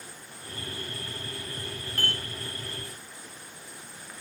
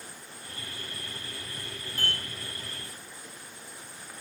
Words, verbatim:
(no speech)